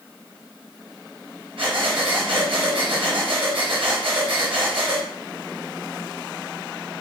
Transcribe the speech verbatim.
(no speech)